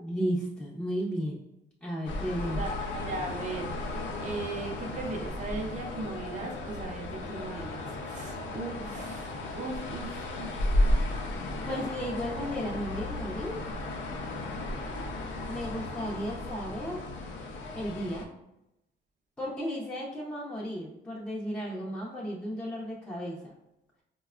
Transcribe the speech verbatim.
Listo, muy bien. A ver, pregunta. Va, ya, a ver. Eh, ¿qué prefieres? ¿Saber el día que morirás o saber de qué morirás? Uf, uf, uf. Pues si de igual manera no me morir, me gustaría saber el día. Porque si sé de qué me voy a morir, por decir algo, me voy a morir de un dolor de cabeza.